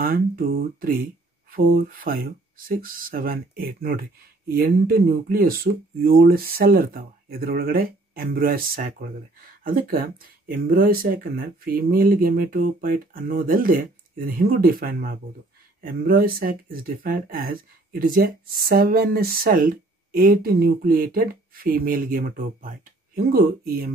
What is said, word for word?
One two three four five six seven eight ನೋಡ್ರಿ ಎಂಟು nucleus ಏಳು ಸೆಲ್ ಇರ್ತಾವೆ ಇದರೊಳಗಡೆ ಎಂಬ್ರಾಯ್ಸ್ ಸ್ಯಾಕ್ ಒಳಗಡೆ. ಅದಕ್ಕೆ ಎಂಬ್ರಾಯ್ಸ್ ಸ್ಯಾಕನ್ನು ಫೀಮೇಲ್ ಗೆಮೆಟೋಫೈಟ್ ಅನ್ನೋದಲ್ಲದೆ ಇದನ್ನು ಹಿಂಗೂ ಡಿಫೈನ್ ಮಾಡ್ಬೋದು. ಎಂಬ್ರಾಯ್ಸ್ sack is defined as it is A seven celled eight nucleated female gametophyte. ಹಿಂಗೂ ಈ